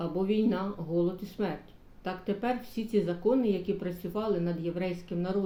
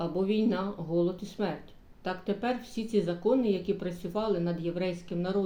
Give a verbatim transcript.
або війна, голод і смерть. Так тепер всі ці закони, які працювали над єврейським народом,